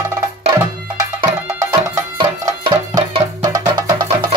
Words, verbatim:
(no speech)